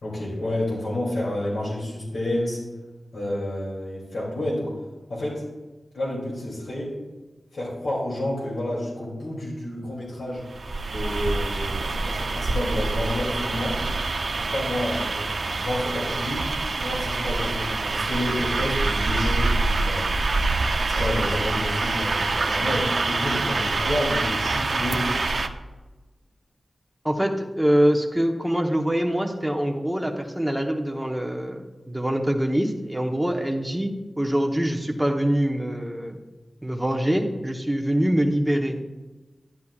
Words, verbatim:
Ok, ouais, donc vraiment faire euh, émarger le suspense, euh, et faire, ouais, donc, en fait, là, le but, ce serait faire croire aux gens que, voilà, jusqu'au bout du, du court-métrage, le, le personnage principal va se venger absolument. Je sais pas moi, euh, moi, en tant qu'activiste, moi, c'est ce que je ce que les les choses, c'est des jeux, voilà. C'est pas, euh, j'avais des films, euh, vraiment, il y a des jeux, quand je les vois, je les chute. En fait, euh, ce que, comment je le voyais, moi, c'était en gros, la personne, elle arrive devant le, devant l'antagoniste et en gros, elle dit, aujourd'hui, je suis pas venu me, me venger, je suis venu me libérer.